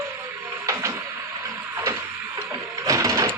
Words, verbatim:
(no speech)